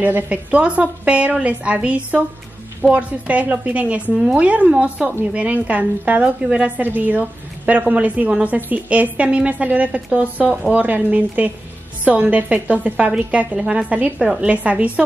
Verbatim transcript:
defectuoso, pero les aviso por si ustedes lo piden, es muy hermoso. Me hubiera encantado que hubiera servido, pero como les digo, no sé si este a mí me salió defectuoso o realmente son defectos de fábrica que les van a salir, pero les aviso